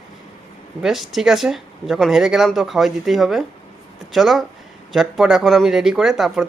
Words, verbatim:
বেশ ঠিক আছে, যখন হেরে গেলাম তো খাওয়াই দিতেই হবে। চলো ঝটপট এখন আমি রেডি করে তারপর